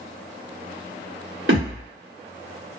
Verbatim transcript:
(no speech)